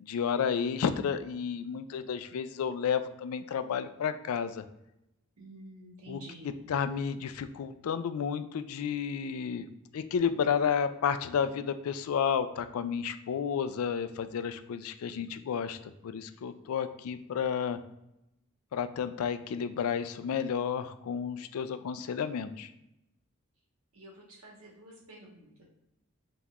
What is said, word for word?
de hora extra e muitas das vezes eu levo também trabalho para casa. Hum, O que entendi. está me dificultando muito de equilibrar a parte da vida pessoal, estar com a minha esposa, fazer as coisas que a gente gosta. Por isso que eu estou aqui para para tentar equilibrar isso melhor com os teus aconselhamentos. E eu vou te fazer duas perguntas.